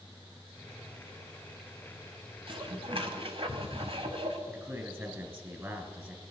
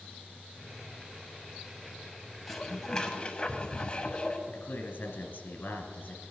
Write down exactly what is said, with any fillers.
Including the sentence, he laughed as if